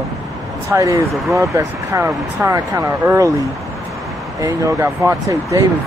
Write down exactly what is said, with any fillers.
tight ends, the run backs kind of retiring kind of early. And, you know, got Vontae Davis